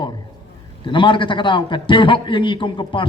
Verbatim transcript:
Nama kita kadang kadang hok yang ikut ke pas